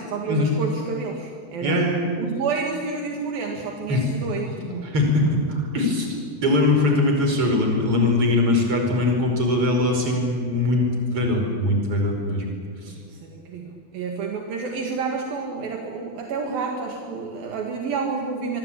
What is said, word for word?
Só tinha duas cores dos cabelos. Era é? Os loiros e os morenos, só tinha esses dois. Eu lembro-me perfeitamente desse jogo. Eu lembro-me de ir a jogar também num computador dela assim, muito velho. Muito velho mesmo. Isso era incrível. E foi o meu primeiro jogo. E jogavas com. Era, até o rato, acho que havia alguns movimentos.